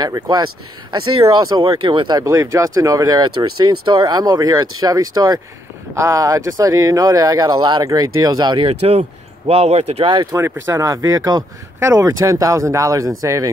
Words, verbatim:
At request. I see you're also working with, I believe, Justin over there at the Racine store. I'm over here at the Chevy store. Uh, just letting you know that I got a lot of great deals out here too. Well worth the drive, twenty percent off vehicle. I got over ten thousand dollars in savings.